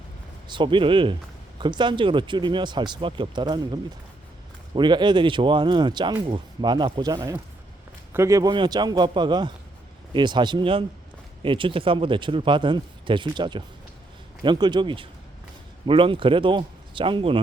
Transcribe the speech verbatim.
소비를 극단적으로 줄이며 살 수밖에 없다라는 겁니다. 우리가 애들이 좋아하는 짱구 만화 보잖아요. 거기에 보면 짱구 아빠가 이 사십 년 이 주택담보대출을 받은 대출자죠. 영끌족이죠. 물론 그래도 짱구는